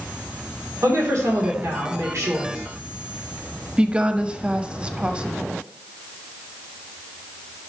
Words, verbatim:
Okay, for some of it now, make sure. Be gone as fast as possible.